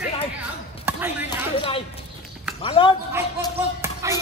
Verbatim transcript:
Thế này, thế này, mà lên.